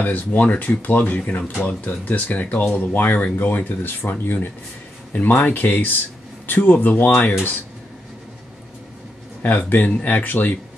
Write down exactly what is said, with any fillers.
is one or two plugs you can unplug to disconnect all of the wiring going to this front unit. In my case, two of the wires have been actually